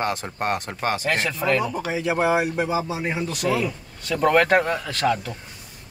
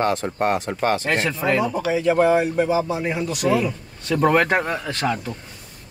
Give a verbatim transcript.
paso, el paso, el paso. Es el freno. No, no, porque ella va, él me va manejando solo. Sí, sí, pero vete, exacto.